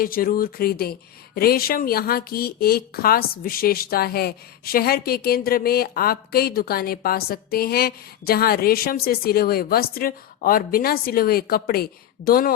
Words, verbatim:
जरूर खरीदें। रेशम यहाँ की एक खास विशेषता है। शहर के केंद्र में आप कई दुकानें पा सकते हैं जहाँ रेशम से सिले हुए वस्त्र और बिना सिले हुए कपड़े दोनों